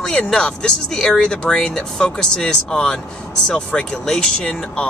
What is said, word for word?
Enough, this is the area of the brain that focuses on self-regulation, on